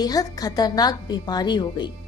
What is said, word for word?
बेहद खतरनाक बीमारी हो गई।